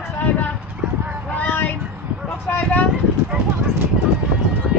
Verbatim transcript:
Opzijden. Line. Opzijden.